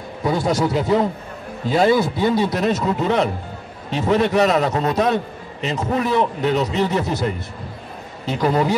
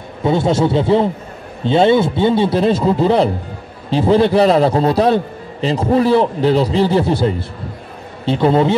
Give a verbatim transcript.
por esta asociación ya es bien de interés cultural y fue declarada como tal en julio de dos mil dieciséis. Y como bien